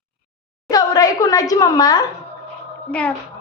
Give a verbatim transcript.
गौराई कुणाची मम्मा?